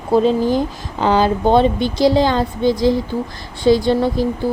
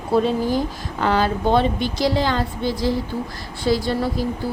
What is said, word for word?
করে নিয়ে আর বর বিকেলে আসবে যেহেতু সেই জন্য কিন্তু